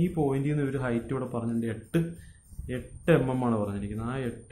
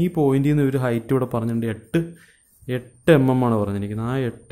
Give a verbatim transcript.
ഈ പോയിന്റിൽ നിന്ന് ഒരു ഹൈറ്റ് ഇവിടെ പറഞ്ഞിട്ടുണ്ട് എട്ട് എട്ട് എം എം ആണ് പറഞ്ഞിരിക്കുന്നത്. ആ എട്ട്